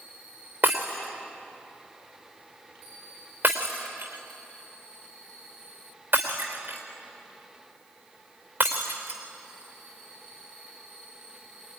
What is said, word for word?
(no speech)